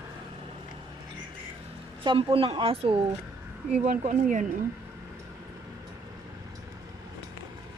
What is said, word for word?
Sampo ng aso. Iwan ko ano yan. Eh.